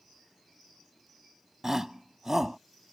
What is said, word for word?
(no speech)